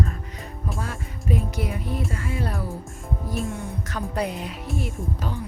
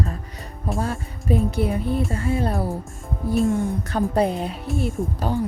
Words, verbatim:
นะคะเพราะว่าเป็นเกมที่จะให้เรายิงคำแปลที่ถูกต้อง